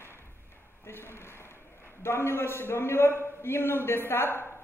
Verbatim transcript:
Doamnelor și domnilor, imnul de stat